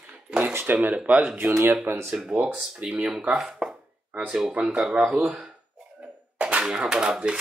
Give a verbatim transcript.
Next है मेरे पास junior pencil box premium का। यहाँ से ओपन कर रहा हूँ और यहाँ पर आप देख